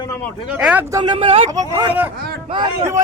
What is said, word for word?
একদম নাম্বার